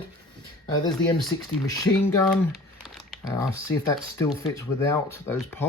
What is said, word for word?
Uh, there's the M sixty machine gun. Uh, I'll see if that still fits without those pods.